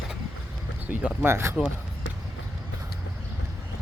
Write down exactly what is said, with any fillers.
สุดยอดมากทุกคน